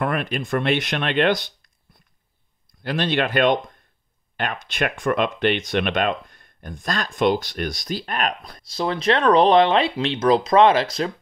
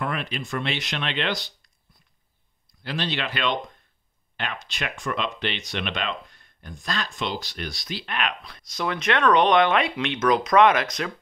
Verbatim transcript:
current information, I guess. And then you got help, app check for updates, and about. And that, folks, is the app. So in general, I like MeBro products. They're